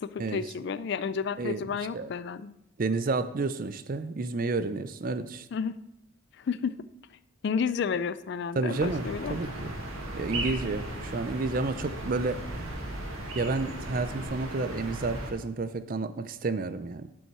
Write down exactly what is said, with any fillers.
Sıfır E, tecrübe. Ya önceden e, tecrüben işte yoktu herhalde. denize atlıyorsun işte. Yüzmeyi öğreniyorsun. Öyle düşün. Hı hı. İngilizce veriyorsun Tabii herhalde. Başka canım. biliyor Tabii musun? ki. Ya İngilizce yok. Şu an İngilizce ama çok böyle, ya ben hayatımın sonuna kadar emizar, present perfect anlatmak istemiyorum yani.